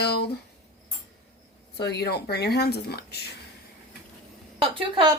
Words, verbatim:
so you don't burn your hands as much. About two cups